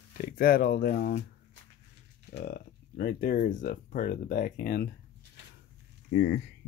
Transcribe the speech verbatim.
take that all down. Uh, right there is a part of the backhand here.